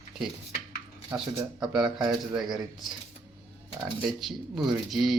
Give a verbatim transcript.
ठीक आहे, असू द्या, आपल्याला खायचंच आहे घरीच अंड्याची भुर्जी.